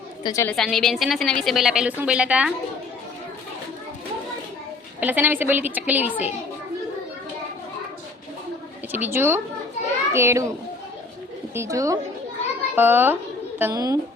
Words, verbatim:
તો ચલો સાનવી બેન શેના શેના વિશે બોલ્યા? પહેલું શું બોલ્યા હતા? પહેલાં શેના વિશે બોલી હતી? ચકલી વિશે. પછી બીજું કેળું, ત્રીજું પતંગ